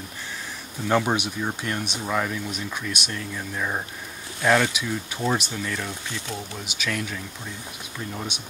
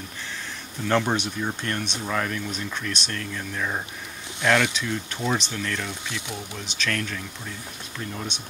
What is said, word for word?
The numbers of Europeans arriving was increasing, and their attitude towards the native people was changing pretty, pretty noticeably.